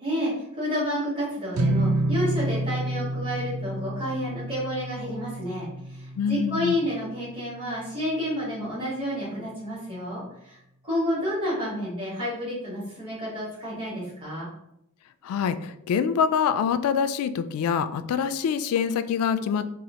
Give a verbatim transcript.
ええ、フードバンク活動でも要所で対面を加えると誤解や抜け漏れが減りますね。う実行委ん。員での経験は支援現場でも同じように役立ちますよ。今後どんな場面でハイブリッドな進め方を使いたいですか？はい。現場が慌ただしい時や新しい支援先が決まっ